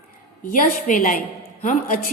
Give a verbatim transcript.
यश फैलाए, हम अच्छी